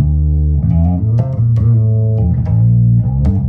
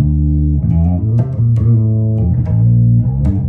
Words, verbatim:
(no speech)